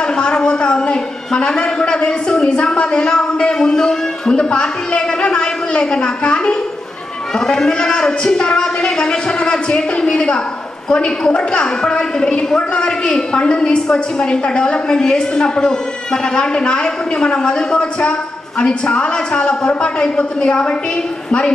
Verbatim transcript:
మారబోతా ఉన్నాయి. మనందరికీ కూడా తెలుసు నిజామాబాద్ ఎలా ఉండే ముందు ముందు పార్టీలు లేకనా నాయకులు లేకనా, కానీ ఒక ఎమ్మెల్యే గారు వచ్చిన తర్వాతనే గణేష్ అన్న గారు చేతుల మీదుగా కొన్ని కోట్ల ఇప్పటివరకు వెయ్యి కోట్ల వరకు ఫండ్ని తీసుకొచ్చి మరి ఇంత డెవలప్మెంట్ చేస్తున్నప్పుడు మరి అలాంటి నాయకుడిని మనం వదులుకోవచ్చా? అది చాలా చాలా పొరపాటు అయిపోతుంది. కాబట్టి మరి